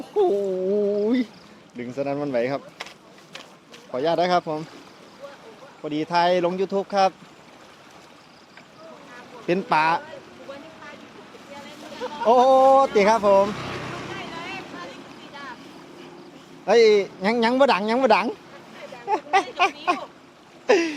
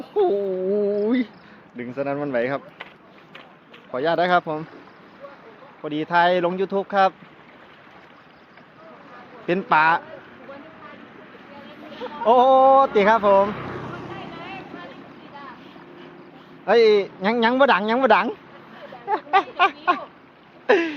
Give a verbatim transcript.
โอ้ยดึงสนั่นมันไหวครับขออนุญาตนะครับผมพอดีไทยลง YouTube ครับเป็นป่าโอ้ตีครับผมเอ้ยยังยังบ่ดังยังบ่ดัง